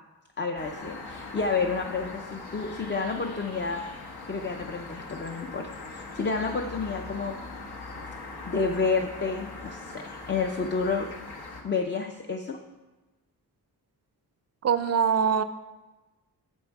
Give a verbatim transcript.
agradecer. Y a ver, una pregunta, si, tú, si te dan la oportunidad, creo que ya te pregunté esto, pero no importa, si te dan la oportunidad como de verte, no sé, en el futuro, ¿verías eso? Como